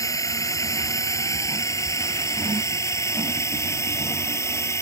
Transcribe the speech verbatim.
(no speech)